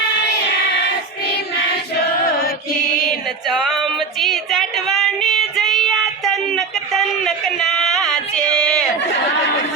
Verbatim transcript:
ચમચી ચાટવાને જયા તનક તનક નાચે